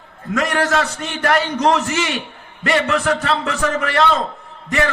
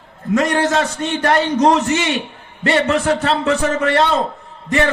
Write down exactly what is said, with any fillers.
नैरोजा स्नि दाइन गुजि बे बोसोरथाम बोसोरब्रैयाव